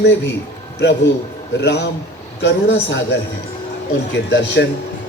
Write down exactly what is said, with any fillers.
में भी प्रभु राम करुणा सागर हैं। उनके दर्शन